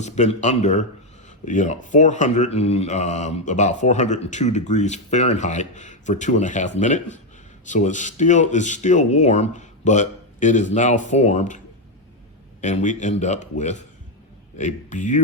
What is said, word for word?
It's been under, you know, four hundred and um, about four hundred two degrees Fahrenheit for two and a half minutes. So it's still it's still warm, but it is now formed, and we end up with a beautiful